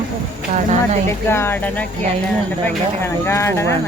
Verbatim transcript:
Garden ഗാർഡനൊക്കെയാണ്. ഗാർഡനാണ്.